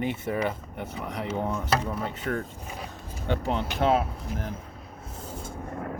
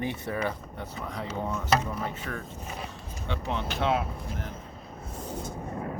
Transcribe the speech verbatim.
underneath there, that's not how you want it. So you want to make sure it's up on top, and then